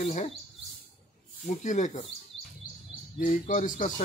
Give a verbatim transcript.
है मुकी लेकर, ये एक और इसका